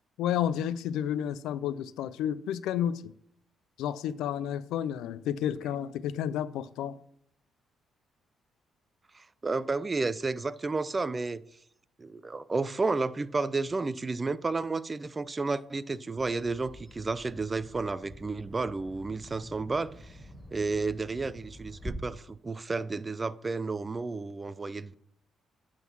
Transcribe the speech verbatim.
Ouais, on dirait que c'est devenu un symbole de statut plus qu'un outil. Genre, si tu as un iPhone, euh, t'es quelqu'un, t'es quelqu'un d'important. Bah, bah oui, c'est exactement ça, mais euh, au fond, la plupart des gens n'utilisent même pas la moitié des fonctionnalités. Tu vois, il y a des gens qui, qui achètent des iPhones avec mille balles ou mille cinq cents balles et derrière, ils n'utilisent que pour, pour faire des, des appels normaux ou envoyer